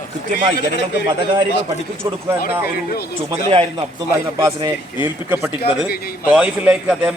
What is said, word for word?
കൃത്യമായി ജനങ്ങൾക്ക് മതകാര്യങ്ങൾ പഠിപ്പിച്ചു കൊടുക്കുക എന്ന ഒരു ചുമതലയായിരുന്നു അബ്ദുല്ലാഹിബ്ൻ അബ്ബാസിനെ ഏൽപ്പിക്കപ്പെട്ടിരുന്നത്. ത്വായിഫിലേക്ക് അദ്ദേഹം